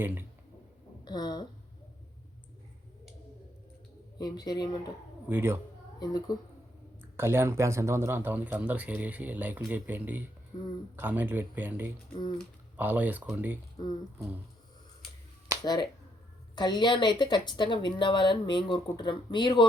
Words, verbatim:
ఏం షేర్ చేయమంటావు? వీడియో ఎందుకు? కళ్యాణ్ ఫ్యాన్స్ ఎంతమంది అంతమందికి అందరూ షేర్ చేసి లైక్లు చెప్పేయండి, కామెంట్లు పెట్టిపోయండి, ఫాలో చేసుకోండి. సరే, కళ్యాణ్ అయితే ఖచ్చితంగా విన్ అవ్వాలని మేము కోరుకుంటున్నాం. మీరు